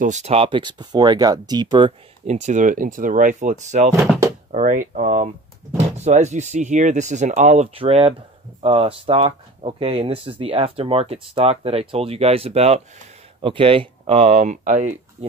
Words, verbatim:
those topics before I got deeper into the into the rifle itself. All right. Um, so as you see here, this is an olive drab uh, stock. Okay, and this is the aftermarket stock that I told you guys about. Okay. Um, I. You